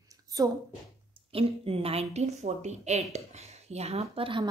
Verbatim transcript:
so in nineteen forty eight यहाँ पर हम